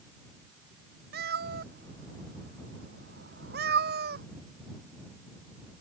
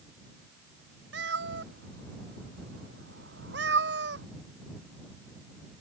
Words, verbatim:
(no speech)